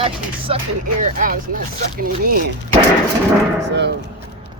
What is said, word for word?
Actually sucking air out, it's not sucking it in. So